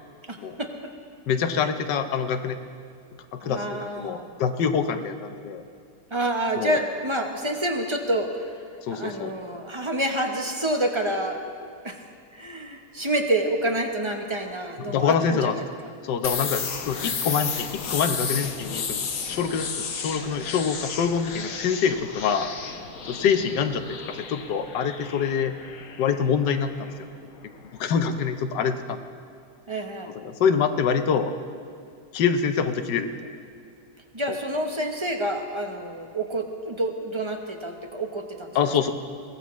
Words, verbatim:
めちゃくちゃ荒れてた、あの、学年かクラスなんで、もあう学級崩壊みたいな感じで、あ。ああ、じゃもうまあ、先生もちょっと、そうそうそう。あの、はめ外しそうだから閉めておかないとなみたいなのがあ他のったんじゃない先生が、ですか？そう、だからなんか、そう、いっこまえの時、いっこまえの学年の時に、小ろくです。小ろくの、小ごか、小ごの時に先生がちょっとまあ、ちょっと精神病んじゃったりとかして、ちょっと荒れて、それで割と問題になったんですよ。他の学年ちょっと荒れてたんで。ええええ。そういうのもあって割と、切れる先生は本当に切れるみたいな。じゃあその先生があの怒ど怒鳴ってたっていうか怒ってたんですか？あ、そうそう。